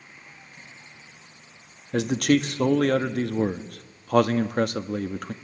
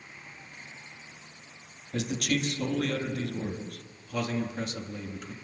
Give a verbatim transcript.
As the chief slowly uttered these words, pausing impressively between